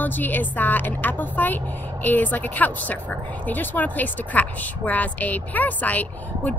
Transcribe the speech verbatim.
analogy is that an epiphyte is like a couch surfer. They just want a place to crash, whereas a parasite would